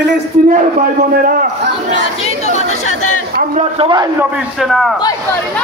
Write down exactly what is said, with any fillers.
ফিলিস্তিনের ভাই বোনেরা আমরা সবাই নবীর সেনা।